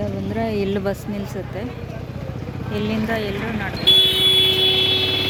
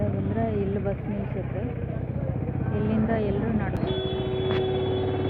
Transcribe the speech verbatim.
ಬಂದರೆ ಇಲ್ಲಿ ಬಸ್ ನಿಲ್ಲಿಸುತ್ತೆ, ಇಲ್ಲಿಂದ ಎಲ್ಲರೂ ನಡ್ಕೊಂಡು